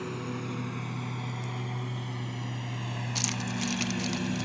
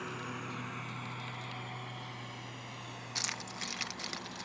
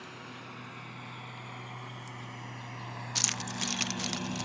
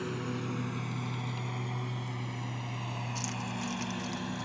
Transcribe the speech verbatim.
(no speech)